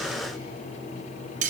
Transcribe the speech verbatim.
(no speech)